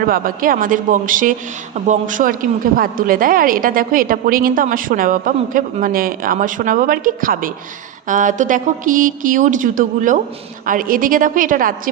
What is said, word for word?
বাবাকে আমাদের বংশে বংশ আর কি মুখে ভাত তুলে দেয়। আর এটা দেখো, এটা পরেই কিন্তু আমার সোনা বাবা মুখে মানে আমার সোনা বাবা আর কি খাবে। তো দেখো কি কিউট জুতোগুলো। আর এদিকে দেখো এটা রাত্রি